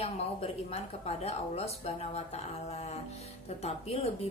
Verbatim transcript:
yang mau beriman kepada Allah Subhanahu wa taala. Tetapi lebih